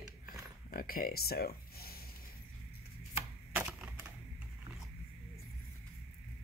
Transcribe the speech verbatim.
Okay, so